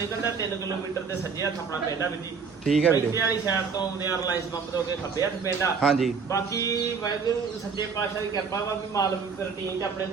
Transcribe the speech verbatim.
ਕਹਿੰਦਾ ਤਿੰਨ ਕਿਲੋਮੀਟਰ ਦੇ ਸੱਜੇ ਹੱਥ ਆਪਣਾ ਪਿੰਡ ਆ ਵੀਰ ਜੀ। ਠੀਕ ਹੈ ਵੀਰੇ। ਇੱਥੇ ਵਾਲੀ ਸਾਈਡ ਤੋਂ ਆਉਂਦੇ ਆ ਰਿਲਾਇੰਸ ਪੰਪ ਤੋਂ ਕੇ ਖੱਬੇ ਹੱਥ ਪਿੰਡ ਆ। ਹਾਂਜੀ। ਬਾਕੀ ਵਾਹਿਗੁਰੂ ਸੱਚੇ ਪਾਤਸ਼ਾਹ ਦੀ ਕਿਰਪਾ ਵਾ ਵੀ ਮਾਲ ਰੂਟੀਨ ਚ ਆਪਣੇ